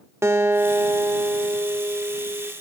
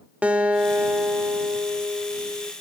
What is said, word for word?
(no speech)